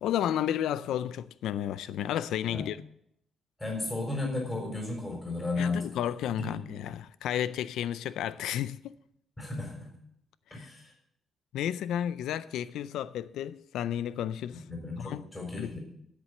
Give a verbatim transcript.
O zamandan beri biraz soğudum, çok gitmemeye başladım. Ya. Ara sıra yine gidiyorum. Ha. Hem soğudun hem de ko- gözün korkuyordur hani Ya tabii artık. korkuyorum kanka ya. Kaybedecek şeyimiz çok artık. Neyse kanka, güzel keyifli bir sohbetti. Seninle yine konuşuruz. Teşekkür ederim. Tamam. Çok, çok Hadi, keyifli.